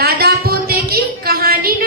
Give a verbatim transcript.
दादा पोते की कहानी।